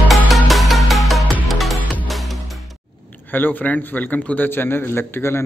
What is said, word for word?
Hello friends, welcome to the channel Electrical and